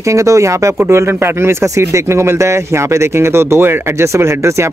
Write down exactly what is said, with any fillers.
देखेंगे तो यहाँ पे आपको डुअल टोन पैटर्न में इसका सीट देखने को मिलता है। यहाँ पे देखेंगे तो दो एडजस्टेबल हेडर्स यहाँ